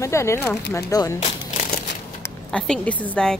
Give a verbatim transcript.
Madone, no? Madone. I think this is like